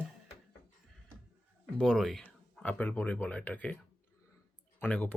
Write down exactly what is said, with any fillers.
বড়ই, আপেল বড়ই বলা এটাকে, অনেক